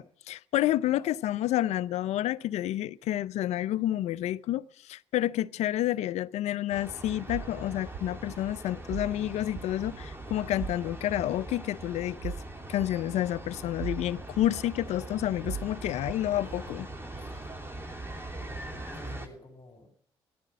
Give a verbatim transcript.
Por ejemplo, lo que estábamos hablando ahora, que yo dije que suena algo como muy ridículo, pero qué chévere sería ya tener una cita, con, o sea, con una persona, están tus amigos y todo eso, como cantando un karaoke y que tú le dediques canciones a esa persona, así bien cursi, que todos tus amigos como que, ay, no, ¿a poco?